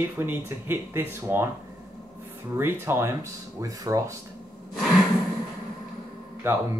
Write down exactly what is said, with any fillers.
If we need to hit this one three times with frost, that will